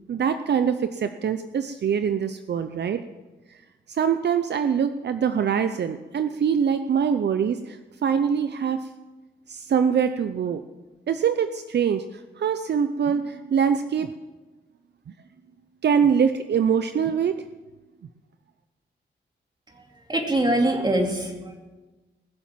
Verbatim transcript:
That kind of acceptance is rare in this world, right? Sometimes I look at the horizon and feel like my worries finally have somewhere to go. Isn't it strange how simple landscape can lift emotional weight? It really is.